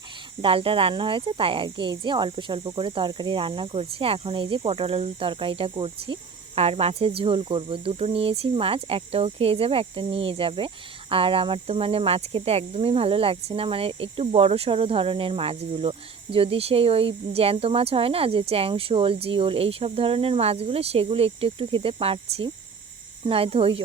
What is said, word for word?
ডালটা রান্না হয়েছে, তাই আর কি এই যে অল্প স্বল্প করে তরকারি রান্না করছি। এখন এই যে পটল আলুর তরকারিটা করছি আর মাছের ঝোল করব। দুটো নিয়েছি মাছ, একটাও খেয়ে যাবে, একটা নিয়ে যাবে। আর আমার তো মানে মাছ খেতে একদমই ভালো লাগছে না, মানে একটু বড় সড়ো ধরনের মাছগুলো। যদি সেই ওই জ্যান্ত মাছ হয় না, যে চ্যাং, শোল, জিওল, এই সব ধরনের মাছগুলো, সেগুলো একটু একটু খেতে পারছি, নয়তো ওই